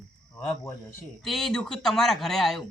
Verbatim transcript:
હા બોલ જશે તે દુઃખ તમારા ઘરે આવ્યું